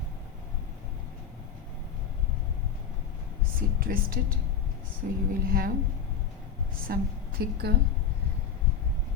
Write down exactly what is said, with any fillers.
see, twist it, so you will have some thicker